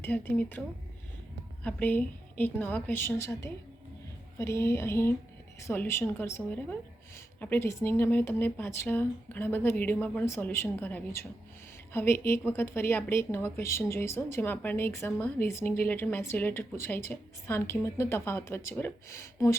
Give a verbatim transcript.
વિદ્યાર્થી મિત્રો, આપણે એક નવા ક્વેશ્ચન સાથે ફરી અહીં સોલ્યુશન કરશું. બરાબર, આપણે રિઝનિંગના મેં તમને પાછલા ઘણા બધા વિડીયોમાં પણ સોલ્યુશન કરાવ્યું છે. હવે એક વખત ફરી આપણે એક નવા ક્વેશ્ચન જોઈશું, જેમાં આપણને એક્ઝામમાં રિઝનિંગ રિલેટેડ, મેથ્સ રિલેટેડ પૂછાય છે સ્થાન કિંમતનો તફાવત વચ્ચે. બરાબર, મોસ્ટલી